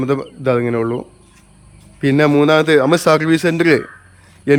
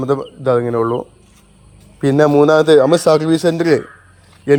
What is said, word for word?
ഇതങ്ങനെ ഉള്ളൂ. പിന്നെ മൂന്നാമത്തെ നമ്മൾ സർവീസ് സെൻറ്ററിൽ